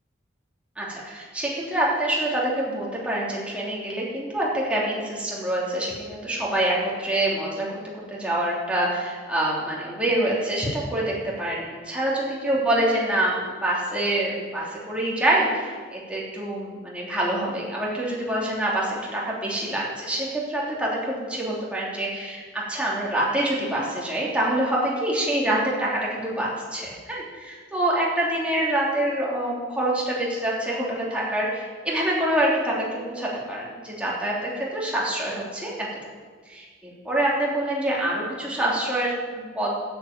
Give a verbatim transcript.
আচ্ছা, সেক্ষেত্রে আপনি আসলে তাদেরকে বলতে পারেন যে ট্রেনে গেলে কিন্তু একটা ক্যাবিন সিস্টেম রয়েছে। সেখানে কিন্তু সবাই একত্রে মজা করতে, করতে যাওয়ার একটা আ মানে ওয়ে রয়েছে সেটা করে দেখতে পারেন। এছাড়া যদি কেউ বলে যে না বাসে, বাসে করেই যাই, এতে একটু মানে ভালো হবে। আবার কেউ যদি বলে যে না বাসে একটু টাকা বেশি লাগছে, সেক্ষেত্রে আপনি তাদেরকে বুঝিয়ে বলতে পারেন যে আচ্ছা আমরা রাতে যদি বাসে যাই তাহলে হবে কি সেই রাতের টাকাটা কিন্তু বাঁচছে। হ্যাঁ? তো একটা দিনের রাতের অ খরচটা বেঁচে যাচ্ছে হোটেলে থাকার। এভাবে করেও আরকি তাদেরকে বোঝাতে পারেন যে যাতায়াতের ক্ষেত্রে সাশ্রয় হচ্ছে এতটুকু। এরপরে আপনি বললেন যে আরো কিছু সাশ্রয়ের পদ